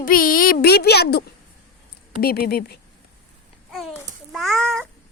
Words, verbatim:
BP BP వద్దు BP BP